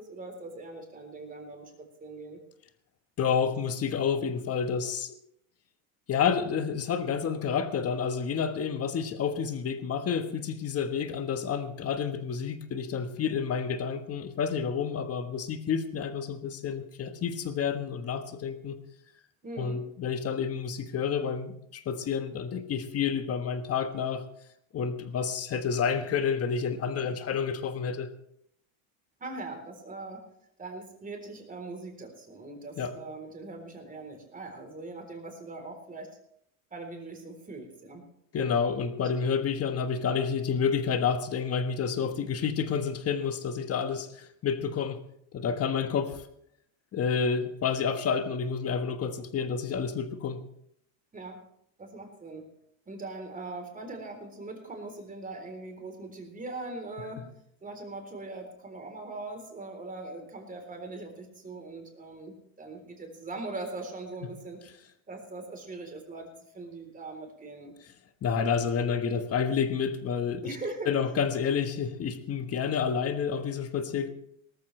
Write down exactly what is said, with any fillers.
Oder ist das eher nicht dein Ding dann beim Spazierengehen? Doch, Musik auch auf jeden Fall. Das ja, d d das hat 'n ganz anderen Charakter dann. Also, je nachdem, was ich auf diesem Weg mache, fühlt sich dieser Weg anders an. Grade mit Musik bin ich dann viel in meinen Gedanken. Ich weiß nicht warum, aber Musik hilft mir einfach so 'n bisschen, kreativ zu werden und nachzudenken. Mhm. Und wenn ich dann eben Musik höre beim Spazieren, dann denke ich viel über meinen Tag nach und was hätte sein können, wenn ich 'ne andere Entscheidung getroffen hätte. Ach ja, das, äh da inspiriert dich, äh, Musik dazu und das, Ja. äh, mit den Hörbüchern eher nicht. Ah ja, also je nachdem, was du da auch vielleicht grade wie du dich so fühlst, ja? Genau, und bei den Verstehe. Hörbüchern habe ich gar nicht die die Möglichkeit nachzudenken, weil ich mich da so auf die Geschichte konzentrieren muss, dass ich da alles mitbekomme. Da da kann mein Kopf, äh, quasi abschalten und ich muss mich einfach nur konzentrieren, dass ich alles mitbekomme. Ja, das macht Sinn. Und dein, äh, Freund, der da ab und zu mitkommt, musst du den da irgendwie groß motivieren, äh, so nach dem Motto: „Ja, jetzt komm doch auch mal raus“, äh, oder, äh, kommt der freiwillig auf dich zu und, ähm, dann geht ihr zusammen oder ist das schon so 'n bisschen, dass dass es schwierig ist, Leute zu finden, die da mitgehen? Nein, also wenn, dann geht er freiwillig mit, weil ich bin auch ganz ehrlich, ich bin gerne alleine auf diesem Spaziergang